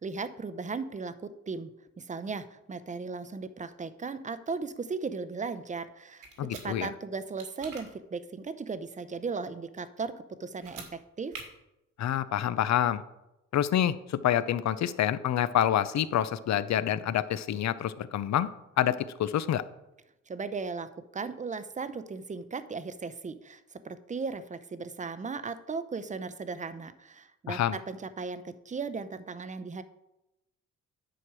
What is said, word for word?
Lihat perubahan perilaku tim, misalnya materi langsung dipraktekkan atau diskusi jadi lebih lancar. Oh gitu ya. Kecepatan tugas selesai dan feedback singkat juga bisa jadi loh indikator keputusan yang efektif. Ah, paham-paham. Terus nih, supaya tim konsisten mengevaluasi proses belajar dan adaptasinya terus berkembang, ada tips khusus nggak? Coba deh lakukan ulasan rutin singkat di akhir sesi, seperti refleksi bersama atau kuesioner sederhana. Daftar Paham. pencapaian kecil dan tantangan yang dihadapi